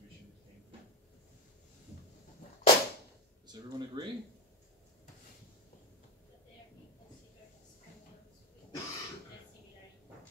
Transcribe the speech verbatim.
Does everyone agree?